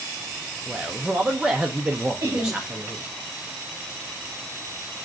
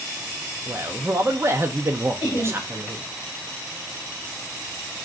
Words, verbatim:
Well, aber woher wieder noch geschaffen?